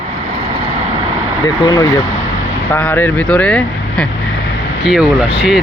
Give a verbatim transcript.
দেখুন ওই যে পাহাড়ের ভিতরে কি ওগুলা শীত।